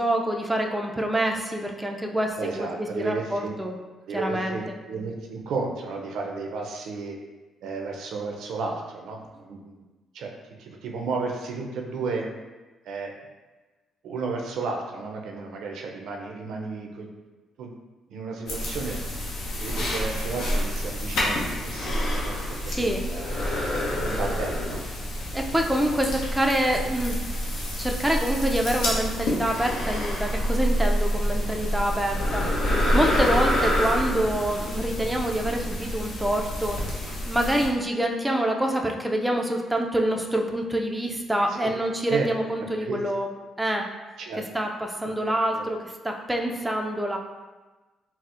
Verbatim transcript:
gioco, di fare compromessi, perché anche questo in Esatto, qualsiasi di sì, rapporto di vedersi chiaramente. di venirsi incontro, no, di fare dei passi, ehm, verso verso l'altro, no, mhmm, cioè ti tipo tipo muoversi tutti e due, ehm, uno verso l'altro, no, non che uno magari cioè rimani rimani coi tu in una situazione e e poi l'altro l'altro si si avvicina tantissimo, no, perché Sì. non va bene, no? E poi comunque cercare mhmm, cercare comunque di avere una mentalità aperta aiuta. Che cosa intendo con mentalità aperta? Molte volte quando riteniamo di avere subito un torto, magari ingigantiamo la cosa perché vediamo soltanto il nostro punto di vista e Sì, non ci rendiamo certo, conto di perché quello eh, che sta certo, passando perché l'altro, che sta pensando l'altro.